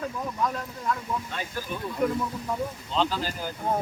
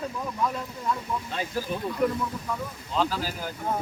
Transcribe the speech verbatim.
బాగా